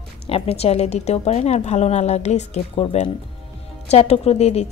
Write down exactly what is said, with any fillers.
আপনি চাইলে দিতেও পারেন, আর ভালো না লাগলে স্কিপ করবেন। চার টুকরো দিয়ে দিচ্ছি